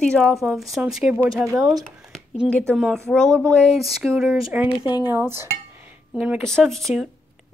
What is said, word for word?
these off of. Some skateboards have those. You can get them off rollerblades, scooters, or anything else. I'm going to make a substitute.